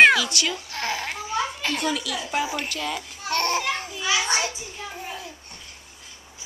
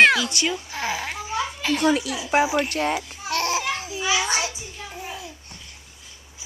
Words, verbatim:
gonna eat you? You gonna eat Bubble Jet?